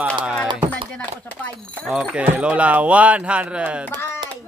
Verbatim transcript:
Nandiyan ako sa five. Okay, Lola, one hundred. Bye.